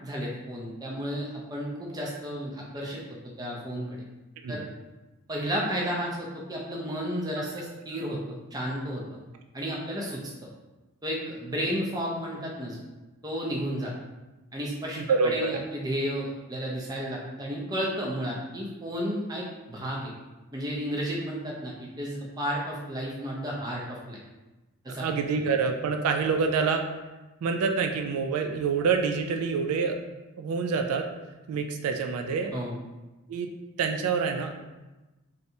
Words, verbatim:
झालेत फोन. त्यामुळे आपण खूप जास्त आकर्षित होतो त्या फोनकडे. तर हं. पहिला फायदा हाच होतो, की आपलं मन जरासं स्थिर होतं, शांत होतं आणि आपल्याला सुचतं. तो एक ब्रेन फॉग म्हणतात ना, तो निघून जातो आणि स्पष्टपणे बरोबर. आपले ध्येय आपल्याला दिसायला लागतात आणि कळतं मुळात, की फोन हा एक भाग आहे. म्हणजे इंग्रजीत म्हणतात ना, it is a part of life, not the heart of life. तसा अगदी खरं. पण काही लोकं त्याला म्हणतात ना, की मोबाईल एवढं डिजिटली एवढे होऊन जातात मिक्स त्याच्यामध्ये, हो. की त्यांच्यावर आहे ना